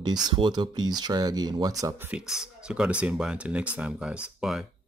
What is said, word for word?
this photo, please try again. WhatsApp fix. So you got to say bye until next time, guys. Bye.